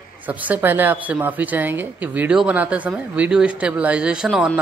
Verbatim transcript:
सबसे पहले आपसे माफ़ी चाहेंगे कि वीडियो बनाते समय वीडियो स्टेबलाइजेशन ऑन